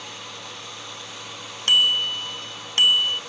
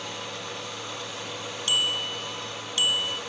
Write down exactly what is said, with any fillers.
(no speech)